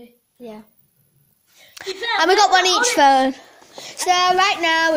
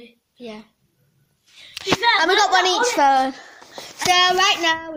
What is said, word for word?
Yeah. And we got one each phone. So right now